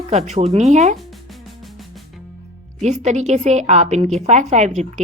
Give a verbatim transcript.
कब छोड़नी है। इस तरीके से आप इनके फाइव फाइव रिपीट